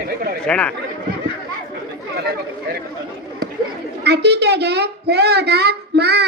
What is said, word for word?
ಅಟಿಕೆಗೆ ಹೋದ ಮಾ